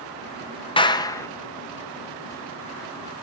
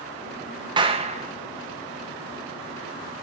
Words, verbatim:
(no speech)